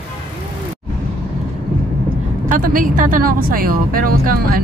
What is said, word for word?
Tatanong ako sa'yo, pero wag kang